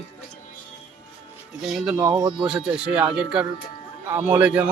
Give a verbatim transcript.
এখানে কিন্তু নহবত বসেছে সেই আগেরকার আমলে যেমন